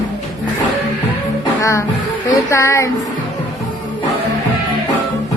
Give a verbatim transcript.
हा, हे काय